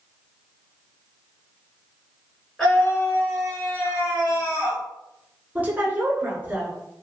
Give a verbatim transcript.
What about your grub, though?